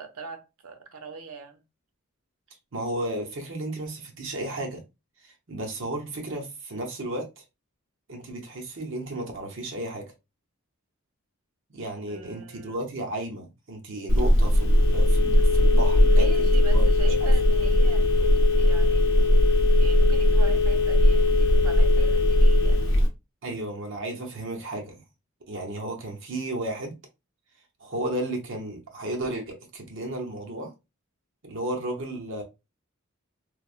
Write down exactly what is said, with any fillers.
طلعت كروية يعني. ما هو الفكرة ان انت ما استفدتيش اي حاجة، بس هو الفكرة في نفس الوقت انت بتحسي ان انت ما تعرفيش اي حاجة. يعني انت مم، دلوقتي عايمة، انت نقطة في ال- في ال- في البحر بجد، انت ماشي، بس دلوقتي مش شايفة عارفة. ان هي يعني يعني ممكن يكتبوا عليها حاجات تانية، يعني ممكن يكتبوا عليها حاجة زي دي يعني. ايوه، ما انا عايز افهمك حاجة. يعني هو كان في واحد، هو ده اللي كان هيقدر يأكد لنا الموضوع، اللي هو الراجل